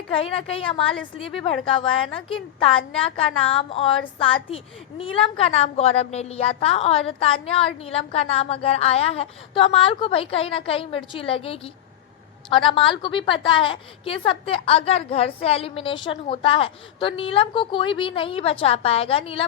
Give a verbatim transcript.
कहीं ना कहीं अमाल इसलिए भी भड़का हुआ है ना कि तान्या का नाम और साथ ही नीलम का नाम गौरव ने लिया था, और तान्या और नीलम का नाम अगर आया है तो अमाल को भाई कहीं ना कहीं मिर्ची लगेगी। और अमाल को भी पता है कि इस हफ्ते अगर घर से एलिमिनेशन होता है तो नीलम को कोई भी नहीं बचा पाएगा। नीलम